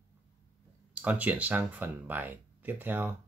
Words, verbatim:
Con chuyển sang phần bài tiếp theo.